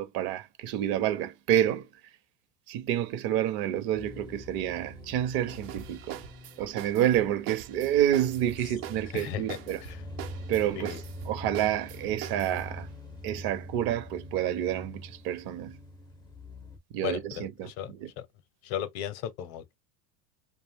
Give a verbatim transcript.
para que su vida valga, pero si tengo que salvar uno de los dos, yo creo que sería chance al científico. O sea, me duele porque es, es difícil tener que decidir, pero, pero pues ojalá esa, esa cura pues pueda ayudar a muchas personas. Yo, bueno, yo siento. Yo, yo, yo lo pienso como